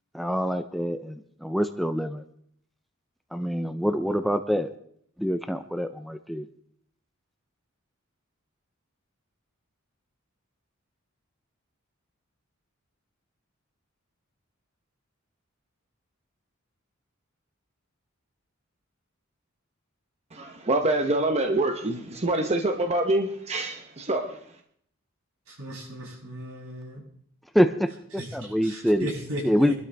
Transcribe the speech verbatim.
and all like that, and, and we're still living. I mean, what what about that? Do you account for that one right there? My bad, y'all. I'm at work. Somebody say something about me? Stop. That's not the way he said it. Yeah, we